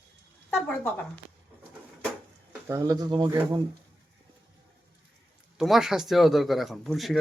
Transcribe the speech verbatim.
তারপরে পাবা না। তাহলে তো তোমাকে এখন তোমার শাস্তি হওয়া দরকার এখন ভুল স্বীকার